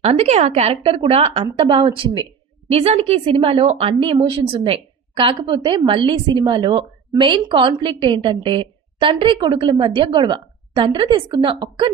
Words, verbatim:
అందుకే ఆ క్యారెక్టర్ కూడా అంత బాగా వచ్చింది. నిజానికి ఈ సినిమాలో అన్ని ఎమోషన్స్ ఉన్నాయి. కాకపోతే మళ్ళీ సినిమాలో మెయిన్ కాన్ఫ్లిక్ట్ ఏంటంటే తండ్రి కొడుకుల మధ్య గొడవ. తండ్రి తీసుకున్న ఒక్క